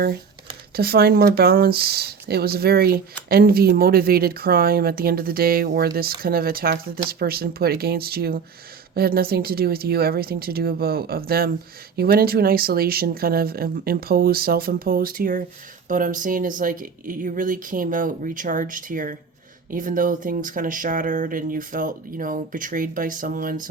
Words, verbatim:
to find more balance. It was a very envy-motivated crime at the end of the day, or this kind of attack that this person put against you. It had nothing to do with you, everything to do about of them. You went into an isolation, kind of imposed, self-imposed here. But what I'm saying is, like, you really came out recharged here. Even though things kind of shattered and you felt, you know, betrayed by someone.